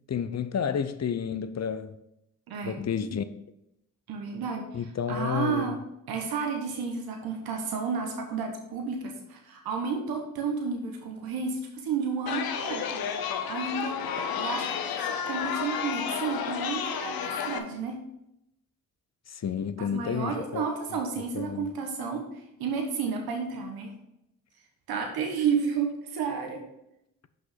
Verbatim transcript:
tem muita área de T I ainda para para É, ter gente. é verdade. Ah, Então, essa área de ciências da computação nas faculdades públicas aumentou tanto o nível de concorrência, tipo assim, de um ano para o outro. Eu lembro, eu acho que competindo com medicina, porque é bem da universidade, né? sim, tem As muita gente maiores para notas são ciência da concorrendo. computação e medicina para entrar, né? Tá terrível essa área.